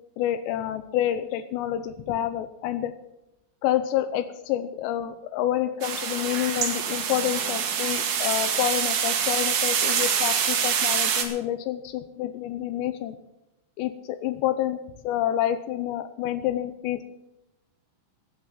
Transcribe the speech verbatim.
trade, uh, trade, technology, travel, and cultural exchange. Uh, when it comes to the meaning and the importance of the uh, foreign affairs, foreign affairs is a practice of managing relationships between the nations. Its importance uh, lies in uh, maintaining peace